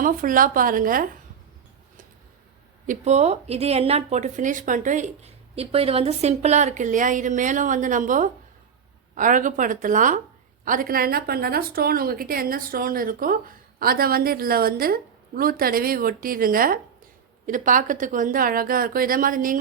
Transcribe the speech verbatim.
நம்ம ஃபுல்லாக பாருங்கள். இப்போது இது எண்ணாட் போட்டு ஃபினிஷ் பண்ணிட்டு இப்போ இது வந்து சிம்பிளாக இருக்குது இல்லையா, இது மேலும் வந்து நம்ம அழகுபடுத்தலாம். அதுக்கு நான் என்ன பண்ணுறேன்னா ஸ்டோன் உங்கள்கிட்ட என்ன ஸ்டோன் இருக்கோ அதை வந்து இதில் வந்து க்ளூ தடவி ஒட்டிடுங்க. இது பார்க்கறதுக்கு வந்து அழகாக இருக்கும். இதே மாதிரி நீங்கள்